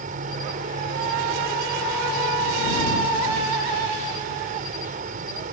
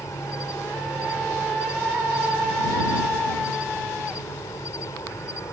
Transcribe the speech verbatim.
(no speech)